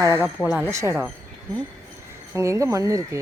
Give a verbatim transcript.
அழகாக போகலாம்ல ஷேடோ. ம், அங்கே எங்கே மண் இருக்குது?